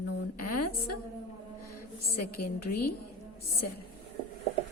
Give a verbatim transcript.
known as secondary cell.